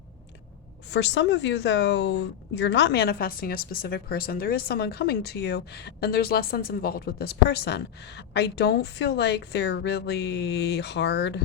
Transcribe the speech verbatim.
For some of you, though, you're not manifesting a specific person. There is someone coming to you, and there's lessons involved with this person. I don't feel like they're really hard